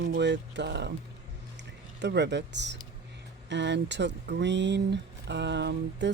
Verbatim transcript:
with uh, the rivets, and took green, um, this